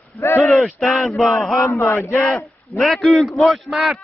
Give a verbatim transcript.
Vörös táncban hamvadjál, nekünk most már